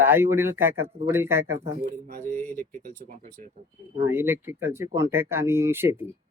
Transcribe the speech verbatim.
आई वडील काय करतात? वडील काय करतात? वडील माझे इलेक्ट्रिकलचे कॉन्ट्रॅक्ट आहेत. हा, इलेक्ट्रिकलचे कॉन्ट्रॅक्ट आणि शेती.